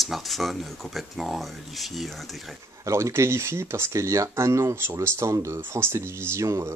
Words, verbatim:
smartphone complètement Li-Fi intégré. Alors une clé Li-Fi parce qu'il y a un an sur le stand de France Télévisions